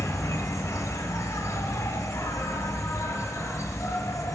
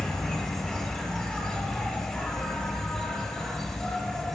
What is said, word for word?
(no speech)